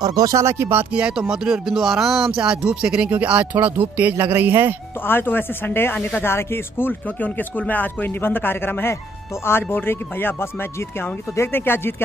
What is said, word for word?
और गौशाला की बात की जाए तो मधुरी और बिंदु आराम से आज धूप सेक रही हैं क्योंकि आज थोड़ा धूप तेज लग रही है। तो आज तो वैसे संडे अनीता जा रही है स्कूल क्योंकि उनके स्कूल में आज कोई निबंध कार्यक्रम है। तो आज बोल रही है कि भैया बस मैं जीत के आऊंगी। तो देखते हैं क्या जीत के